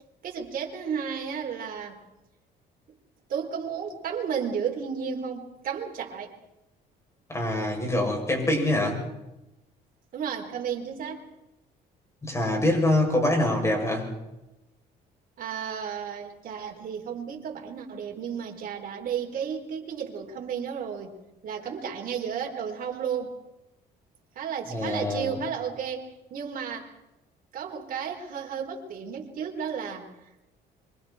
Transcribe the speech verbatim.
Cái thực chất thứ hai á, là tôi có muốn tắm mình giữa thiên nhiên không? Cắm trại. À, như kiểu camping ấy hả? Đúng rồi, camping chính xác. Chả biết có, có bãi nào đẹp hả? À, Trà thì không biết có bãi nào đẹp, nhưng mà Trà đã đi cái cái cái dịch vụ camping đó rồi, là cắm trại ngay giữa đồi thông luôn, khá là khá là chill, khá Ồ, là ok. Nhưng mà có một cái hơi hơi bất tiện nhất trước, đó là